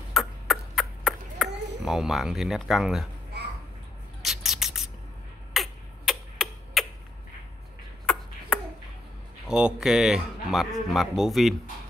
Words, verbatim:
Màu mảng thì nét căng rồi. Ok, mặt mặt bố Vin.